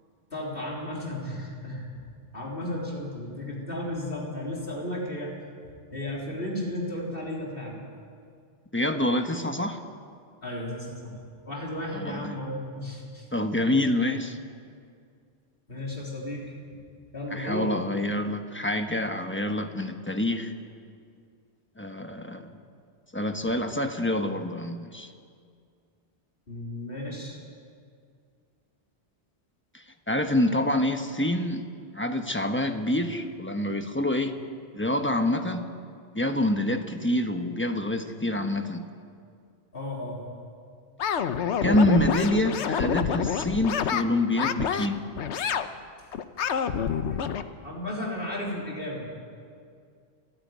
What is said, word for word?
طب عامة عامة شاطر، انت جبتها بالظبط. انا لسه اقول لك هي هي في الرينج اللي انت قلت عليه ده فعلا. بجد والله تسعة صح؟ ايوه تسعة صح. واحد واحد يا عم اهو. طب جميل ماشي. ماشي يا صديقي، يلا أحاول دورك بقى. أغير لك حاجة، أغير لك من التاريخ. آه، أسألك سؤال، أسألك في الرياضة برضه يا عم ماشي. ماشي. عارف إن طبعا إيه الصين عدد شعبها كبير، ولما بيدخلوا إيه رياضة عامة بياخدوا ميداليات كتير وبياخدوا جوايز كتير عامة. اه كم ميدالية خدتها الصين في أولمبياد بكين؟ اه عامة انا عارف الاجابة.